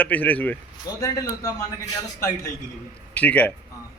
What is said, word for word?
ਪਿਛਲੇ ਸੂਏ? ਦੁੱਧ ਢਿੱਲੋਂ ਤਾਂ ਮੰਨ ਕੇ ਚੱਲ ਸਤਾਈ ਅਠਾਈ ਕਿਲੋ। ਠੀਕ ਹੈ। ਹਾਂ